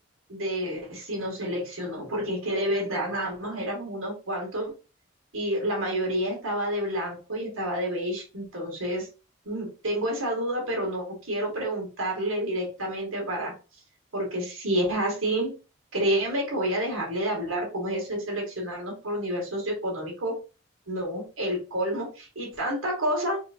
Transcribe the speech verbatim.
de si nos seleccionó, porque es que de verdad nada más éramos unos cuantos y la mayoría estaba de blanco y estaba de beige, entonces mm, tengo esa duda, pero no quiero preguntarle directamente para, porque si es así, créeme que voy a dejarle de hablar. ¿Cómo es eso de seleccionarnos por nivel socioeconómico? No, el colmo. Y tanta cosa